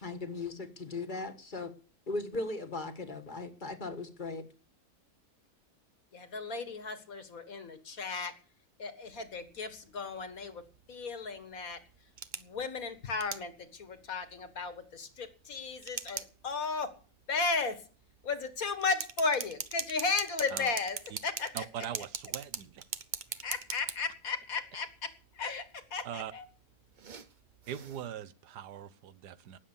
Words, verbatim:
kind of music to do that. So it was really evocative. I, I thought it was great. Yeah, the Lady Hustlers were in the chat. It, it had their gifts going. They were feeling that women empowerment that you were talking about with the strip teases. And oh, Bez, was it too much for you? Could you handle it, uh, Bez? No, but I was sweating. uh, it was powerful, definitely.